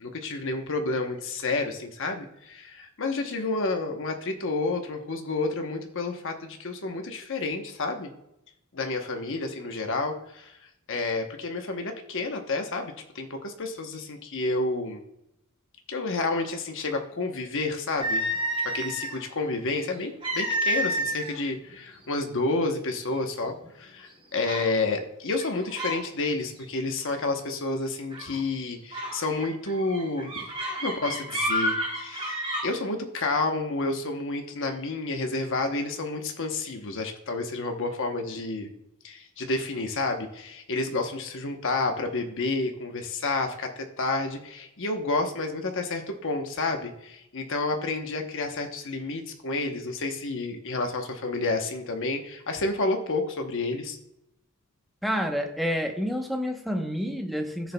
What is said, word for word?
Nunca tive nenhum problema muito sério, assim, sabe. Mas eu já tive uma um atrito ou outro, uma rusga ou outra, muito pelo fato de que eu sou muito diferente, sabe, da minha família, assim, no geral. Eh, porque a minha família é pequena até, sabe, tipo, tem poucas pessoas, assim, que eu que eu realmente, assim, chego a conviver, sabe. Tipo, aquele ciclo de convivência é bem bem pequeno, assim, cerca de umas doze pessoas só. Eh, e eu sou muito diferente deles, porque eles são aquelas pessoas, assim, que são muito como eu posso dizer? Eu sou muito calmo, eu sou muito na minha, reservado, e eles são muito expansivos. Acho que talvez seja uma boa forma de de definir, sabe. Eles gostam de se juntar pra beber, conversar, ficar até tarde, e eu gosto, mas muito até certo ponto, sabe. Então eu aprendi a criar certos limites com eles, não sei se em relação à sua família é assim também. Acho que você me falou pouco sobre eles. Cara, eh, em relação à minha família, assim, que você